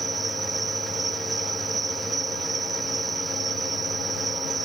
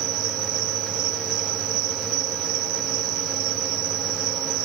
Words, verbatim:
(no speech)